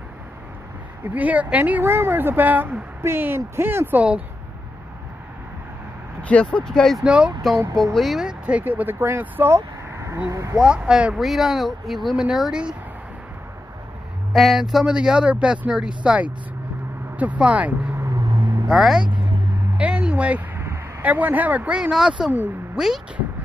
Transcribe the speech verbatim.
If you hear any rumors about being canceled, just let you guys know, don't believe it. Take it with a grain of salt. Uh, read on Illuminati and some of the other best nerdy sites to find. Alright? Anyway, everyone have a great and awesome week.